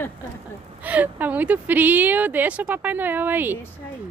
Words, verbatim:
Tá muito frio, deixa o Papai Noel aí. Deixa aí.